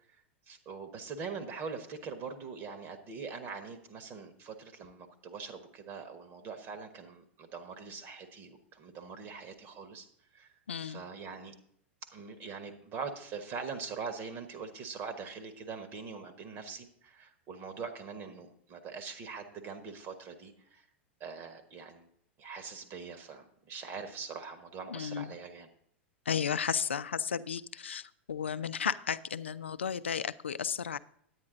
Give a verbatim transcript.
وبس دايمًا باحاول أفتكر برضه يعني قد إيه أنا عانيت مثلًا فترة لمّا كنت باشرب وكده، أو الموضوع فعلًا كان مدمّر لي صحّتي وكان مدمّر لي حياتي خالص. إمم. فيعني م يعني باقعد في فعلًا صراع زي ما أنتِ قُلتِ، صراع داخلي كده ما بيني وما بين نَفْسي، والموضوع كمان إنه ما بقاش في حد جنبي الفترة دي آآ يعني حاسس بيّا، فمش عارف الصراحة الموضوع مأثّر إمم. عليّا جامد. أيوه حاسة، حاسة بيك، ومن حقك إن الموضوع يضايقك ويأثّر ع